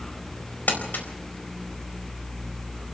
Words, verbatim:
(no speech)